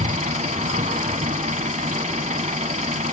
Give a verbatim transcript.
(no speech)